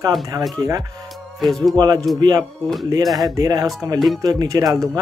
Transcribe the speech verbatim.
का आप ध्यान रखिएगा। फेसबुक वाला जो भी आपको ले रहा है दे रहा है उसका मैं लिंक तो एक नीचे डाल दूंगा।